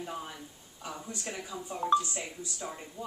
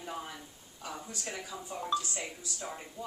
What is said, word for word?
on uh, who's going to come forward to say who started what.